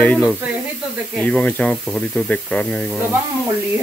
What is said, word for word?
Ahí los pedacitos de qué? Iban a echar los frijolitos de carne. Lo van a molir.